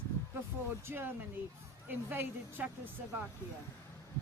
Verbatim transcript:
before Germany invaded Czechoslovakia.